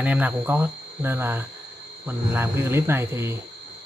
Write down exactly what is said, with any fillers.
anh em nào cũng có hết, nên là mình làm cái clip này thì